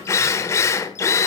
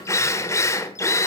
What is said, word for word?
(no speech)